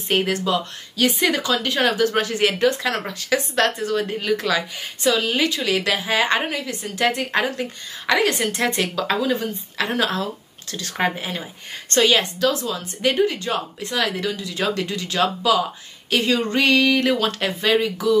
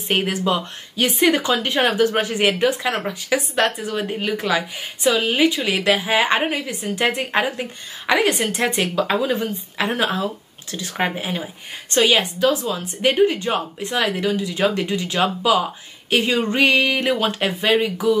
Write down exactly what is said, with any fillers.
say this, but you see the condition of those brushes here, those kind of brushes, that is what they look like. So literally the hair, I don't know if it's synthetic, I don't think I think it's synthetic, but I wouldn't even I don't know how to describe it anyway. So yes, those ones, they do the job. It's not like they don't do the job, they do the job. But if you really want a very good